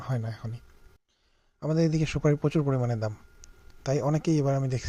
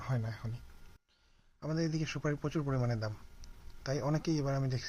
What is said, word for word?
হয় না এখনই। আমাদের এদিকে সুপারি প্রচুর পরিমাণে দাম, তাই অনেকেই এবার আমি দেখছি